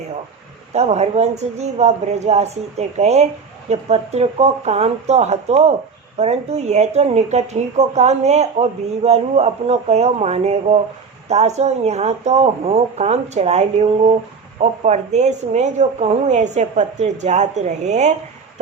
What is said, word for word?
तब हरबंस जी व ब्रजवासी से कहे कि पत्र को काम तो हतो, परंतु यह तो निकट ही को काम है और बीरबलू अपनो कहो मानेगो, तासो यहाँ तो हो काम चढ़ाई लूँगो और परदेश में जो कहूँ ऐसे पत्र जात रहे